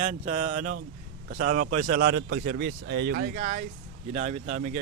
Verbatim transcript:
Yan sa ano, kasama ko sa Larot pag-service ay yung Hi guys. Ginamit namin guys.